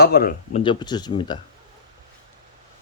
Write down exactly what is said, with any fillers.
아바를 먼저 붙여줍니다.